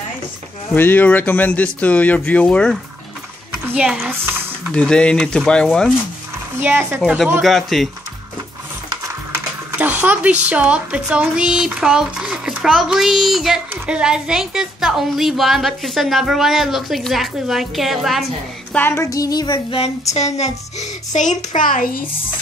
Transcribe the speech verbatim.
Will you recommend this to your viewer? Yes. Do they need to buy one? Yes. At or the, the Bugatti? The hobby shop. It's only pro. It's probably. Just, I think that's the only one, but there's another one that looks exactly like it. Lam Lamborghini Reventon. That's same price.